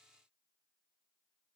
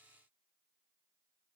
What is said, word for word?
(no speech)